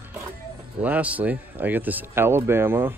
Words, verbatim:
Lastly, I get this Alabama